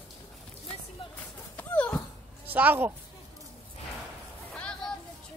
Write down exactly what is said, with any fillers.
Saro.